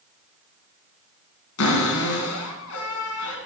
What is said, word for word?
(no speech)